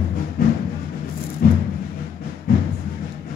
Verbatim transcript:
(no speech)